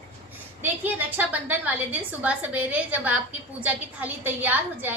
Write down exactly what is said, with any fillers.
देखिए रक्षाबंधन वाले दिन सुबह सवेरे जब आपकी पूजा की थाली तैयार हो जाए